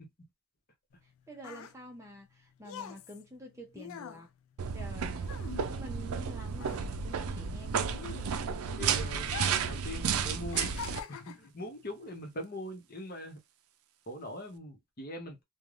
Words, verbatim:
Bây giờ làm sao mà mà mà, mà cấm chúng tôi kêu tiền được à? Giờ mình làm mà chỉ nghe mua muốn chúng thì mình phải mua, nhưng mà khổ nổi chị em mình